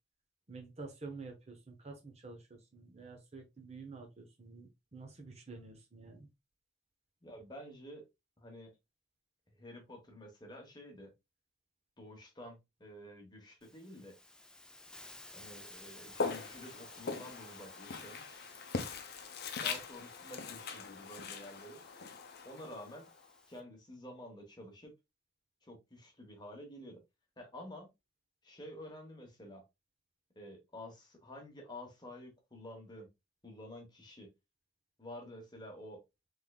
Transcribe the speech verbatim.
Meditasyon mu yapıyorsun? Kas mı çalışıyorsun? Veya sürekli büyü mü atıyorsun? Nasıl güçleniyorsun yani? Ya bence hani Harry Potter mesela şey de doğuştan e, güçlü değil de hani e, gizlilik okulundan da uzak yaşayan, daha sonrasında güçlü böyle yerleri. Ona rağmen kendisi zamanla çalışıp çok güçlü bir hale geliyordu. He, ama şey önemli mesela, e, as, hangi asayı kullandığı, kullanan kişi vardı mesela o